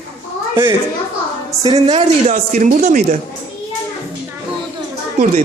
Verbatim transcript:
Evet. Senin neredeydi askerin? Burada mıydı? Buradaydı.